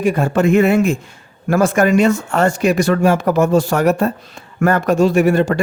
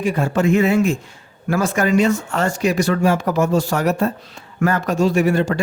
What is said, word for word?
के घर पर ही रहेंगे। नमस्कार इंडियंस, आज के एपिसोड में आपका बहुत बहुत स्वागत है। मैं आपका दोस्त देवेंद्र पटेल।